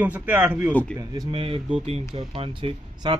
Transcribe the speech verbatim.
हो सकते हैं, आठ भी हो सकते हैं। इसमें एक दो तीन चार पाँच छः सात